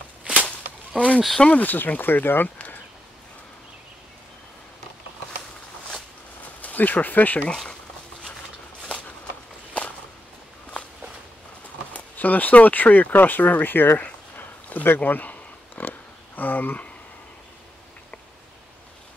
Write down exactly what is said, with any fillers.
I mean, some of this has been cleared down. At least for fishing. So there's still a tree across the river here, the big one. Um,